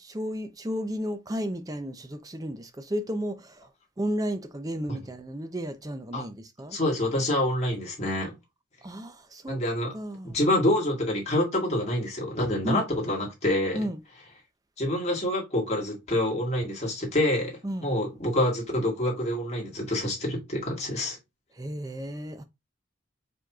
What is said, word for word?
将棋、将棋の会みたいなの所属するんですか？それともオンラインとかゲームみたいなのでやっちゃうのがメインですか？そうです。私はオンラインですね。ああ、そなんで、あの、うか。自分は道場とかに通ったことがないんですよ。なんで、習っうん、たことがなくて、うん、自分が小学校からずっとオンラインで指してて、うん。もう僕はずっと独学でオンラインでずっと指してるっていう感じです。へえ、